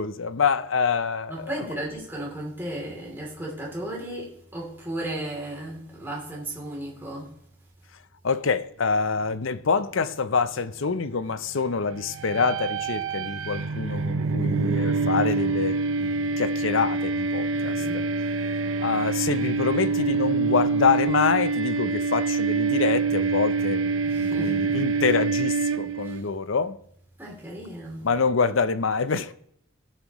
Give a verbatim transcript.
Ma, uh... Ma poi interagiscono con te gli ascoltatori oppure va a senso unico? Ok, uh, nel podcast va a senso unico, ma sono la disperata ricerca di qualcuno con cui fare delle chiacchierate di podcast. Uh, se mi prometti di non guardare mai, ti dico che faccio delle dirette a volte in cui interagisco con loro. Ah, carino. Ma non guardare mai perché